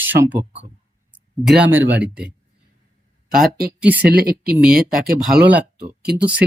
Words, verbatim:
সম্পর্ক, গ্রামের বাড়িতে। তার একটি ছেলে একটি মেয়ে, তাকে ভালো লাগতো কিন্তু